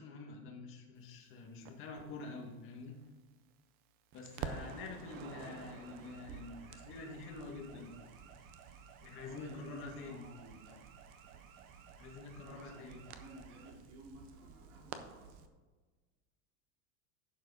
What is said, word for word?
المهم ادم مش مش مش متابع كوره قوي فاهمني. بس آه، لعبه ال- ال- الاسئله دي حلوه جدا. احنا عايزين نكررها تاني. عايزين نكررها تاني.